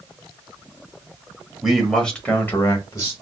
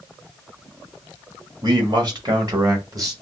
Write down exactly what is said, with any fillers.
We must counteract this